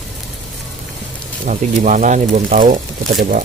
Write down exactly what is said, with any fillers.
Nanti gimana nih belum tahu, kita coba